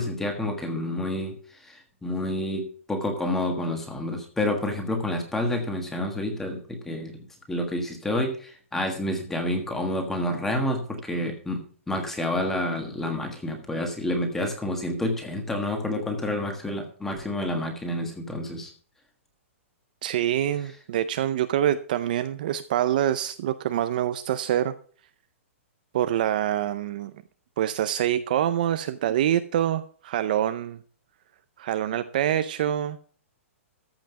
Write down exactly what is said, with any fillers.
sentía como que muy, muy poco cómodo con los hombros. Pero, por ejemplo, con la espalda que mencionamos ahorita, de que lo que hiciste hoy, ah, es- me sentía bien cómodo con los remos porque mm, maxeaba la, la máquina, pues así le metías como ciento ochenta o no me acuerdo cuánto era el máximo de la, máximo de la máquina en ese entonces. Sí, de hecho yo creo que también espalda es lo que más me gusta hacer por la, mm, pues estás ahí cómodo, sentadito, jalón, jalón al pecho,